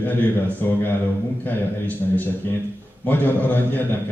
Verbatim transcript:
Elővel szolgáló munkája elismeréseként Magyar Arany érdemkártya